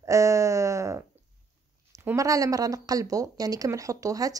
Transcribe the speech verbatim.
أه ومره على مره نقلبوا، يعني كما نحطوا هات